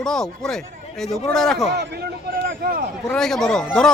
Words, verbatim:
ওটা উপরে এই যে উপরে রাখো উপরে রাখো ধরো ধরো